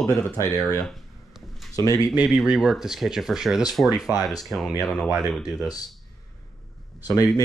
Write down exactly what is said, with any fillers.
a bit of a tight area. So maybe maybe rework this kitchen for sure. This forty-five is killing me. I don't know why they would do this. So maybe maybe